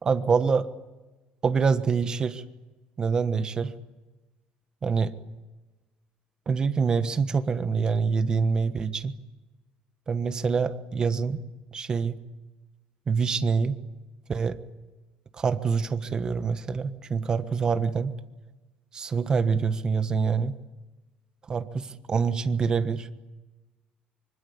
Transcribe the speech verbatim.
Abi valla o biraz değişir. Neden değişir? Yani öncelikle mevsim çok önemli yani yediğin meyve için. Ben mesela yazın şeyi, vişneyi ve karpuzu çok seviyorum mesela. Çünkü karpuz harbiden sıvı kaybediyorsun yazın yani. Karpuz onun için birebir.